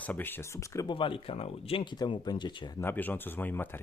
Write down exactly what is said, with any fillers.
abyście subskrybowali kanał. Dzięki temu będziecie na bieżąco z moim materiałem.